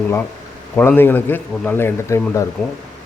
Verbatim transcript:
குழந்தைங்களுக்கு ஒரு நல்ல என்டர்டெயின்மெண்ட்டாக இருக்கும்.